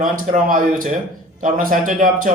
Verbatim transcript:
Launch કરવામાં આવ્યું છે. તો આપણો સાચો જવાબ છે